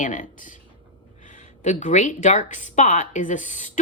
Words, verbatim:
planet. The Great Dark Spot is a